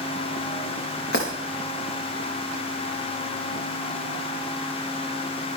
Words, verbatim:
(no speech)